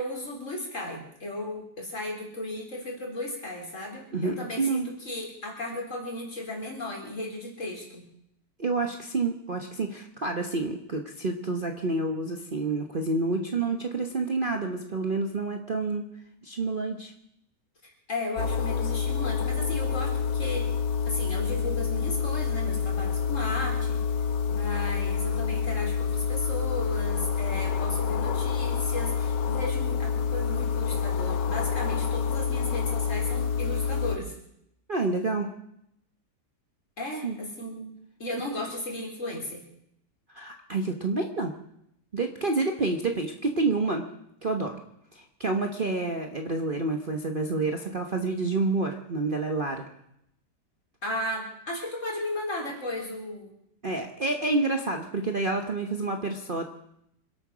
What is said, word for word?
Eu uso o Blue Sky. Eu, eu saí do Twitter e fui pro Blue Sky, sabe? Uhum. Eu também sinto que a carga cognitiva é menor em rede de texto. Eu acho que sim, eu acho que sim. Claro, assim, se tu usar que nem eu uso, assim, uma coisa inútil, não te acrescenta em nada, mas pelo menos não é tão estimulante. É, eu acho menos estimulante. Mas assim, eu gosto porque, assim, eu divulgo as minhas coisas, né, meus trabalhos com arte, mas eu também interajo com outras pessoas, é, eu posso ver notícias, eu vejo acompanho muito ilustrador. Basicamente, todas as minhas redes sociais são ilustradores. Ah, legal. É, assim... E eu não gosto de seguir influencer. Ai, eu também não. De- quer dizer, depende, depende. Porque tem uma que eu adoro. Que é uma que é, é brasileira, uma influencer brasileira, só que ela faz vídeos de humor. O nome dela é Lara. Ah, acho que tu pode me mandar depois o... É, é, é engraçado, porque daí ela também fez uma persona